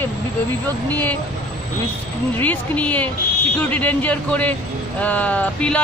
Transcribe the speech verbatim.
বিপদ নিয়ে রিস্ক নিয়ে সিকিউরিটি ডেঞ্জার করে পিলার